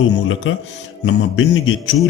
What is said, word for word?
ಮೂಲಕ ನಮ್ಮ ಬೆನ್ನಿಗೆ ಚೂರಿ